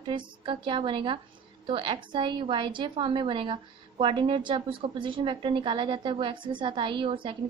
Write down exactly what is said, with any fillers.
Matrix का क्या बनेगा, तो एक्स आई वाई जे फॉर्म में बनेगा। कोऑर्डिनेट जब उसको पोजीशन वेक्टर निकाला जाता है वो एक्स के साथ आई और सेकंड